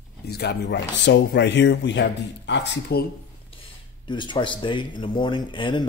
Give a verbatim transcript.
These got me right. So right here we have the oxy pulley. Do this twice a day, in the morning and at night.